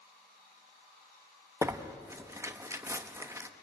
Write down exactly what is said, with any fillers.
(no speech)